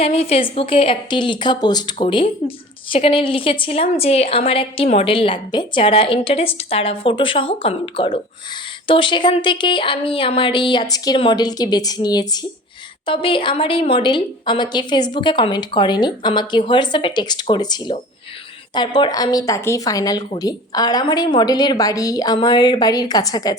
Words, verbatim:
আমি ফেসবুকে একটি লেখা পোস্ট করি, সেখানে লিখেছিলাম যে আমার একটি মডেল লাগবে, যারা ইন্টারেস্ট তারা ফটোসহ কমেন্ট করো। তো সেখান থেকেই আমি আমার এই আজকের মডেলকে বেছে নিয়েছি। তবে আমার এই মডেল আমাকে ফেসবুকে কমেন্ট করেনি, আমাকে হোয়াটসঅ্যাপে টেক্সট করেছিল। তারপর আমি তাকেই ফাইনাল করি। আর আমার এই মডেলের বাড়ি আমার বাড়ির কাছাকাছি।